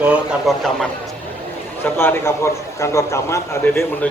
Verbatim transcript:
ke kantor camat. Setelah di kantor camat, A D D menuju